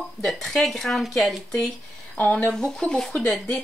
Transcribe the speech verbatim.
de très grande qualité. On a beaucoup, beaucoup de détails.